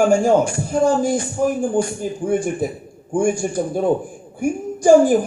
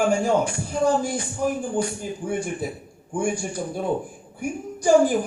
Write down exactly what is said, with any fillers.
하면요, 사람이 서 있는 모습이 보여질 때 보여질 정도로 굉장히